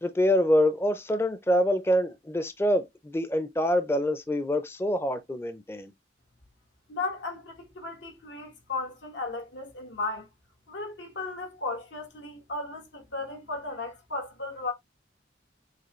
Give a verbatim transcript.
repair work, or sudden travel can disturb the entire balance we work so hard to maintain. That unpredictability creates constant alertness in mind, where people live cautiously, always preparing for the next possible run.